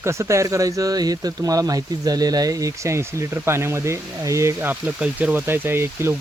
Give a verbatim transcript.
कसं तयार करायचं हे तर तुम्हाला माहितीच झालेलं आहे. एकशे ऐंशी लिटर पाण्यामध्ये एक आपलं कल्चर ओतायचं आहे. एक किलो